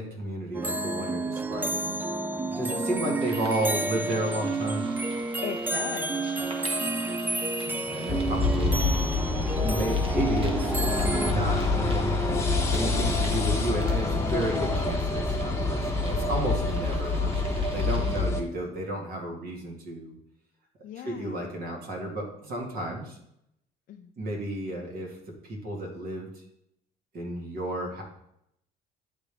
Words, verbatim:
community like the one you're describing? Does it seem like they've all lived there a long time? It does. And probably, maybe it's not anything to do with you, and it's very good chance that it's not personal. It's almost never personal. They don't know you. They don't have a reason to yeah. treat you like an outsider, but sometimes maybe uh, if the people that lived in your house